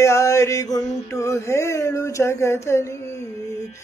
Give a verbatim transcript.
ಯಾರಿಗುಂಟು ಹೇಳು ಜಗದಲ್ಲಿ